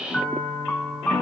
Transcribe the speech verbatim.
(no speech)